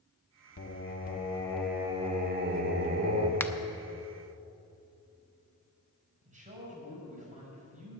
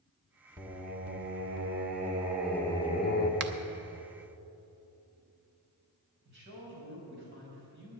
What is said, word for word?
Shells work with finding few